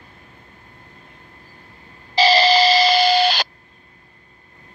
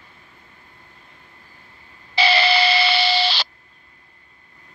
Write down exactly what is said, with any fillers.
(no speech)